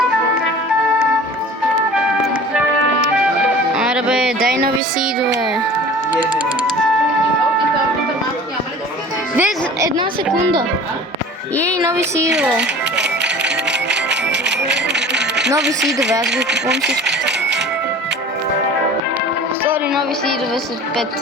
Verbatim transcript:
Arabe, Dino visite. Ves, една секунда. Ей, нови сидове. Нови сидове, аз ви купувам всички. Сори, нови сидове след пет.